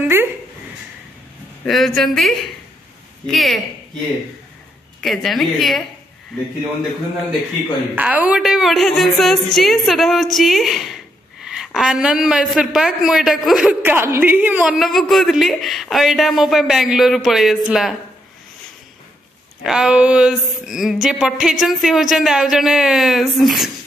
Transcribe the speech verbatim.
ରହୁଛନ୍ତି କିଏ କିଏ କେଜାଣି କିଏ ଆଉ ଗୋଟେ ବଢିଆ ଜିନିଷ ଆସିଛି ସେଟା ହଉଛି आनंद मैसूर पाक मुझे काली ही मन पकाउली आईटा मो बेंगलोर पलि आसला आ जे पठे सी होचंदे आ जने